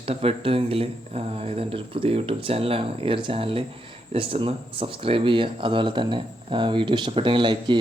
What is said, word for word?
ഇഷ്ടപ്പെട്ടുവെങ്കിൽ ഇതെൻ്റെ ഒരു പുതിയ യൂട്യൂബ് ചാനലാണ്. ഈ ഒരു ചാനൽ ജസ്റ്റ് ഒന്ന് സബ്സ്ക്രൈബ് ചെയ്യുക. അതുപോലെ തന്നെ വീഡിയോ ഇഷ്ടപ്പെട്ടെങ്കിൽ ലൈക്ക് ചെയ്യുക.